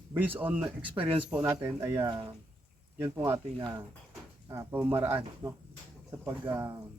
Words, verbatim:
based on experience po natin ay uh, yan po ang ating uh, uh, pamamaraan, no? Sa pag uh,